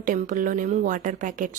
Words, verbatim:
టెంపుల్లోనేమో water packets